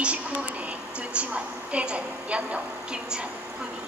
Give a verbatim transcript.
이십구 분에 조치원, 대전, 양록, 김천, 구미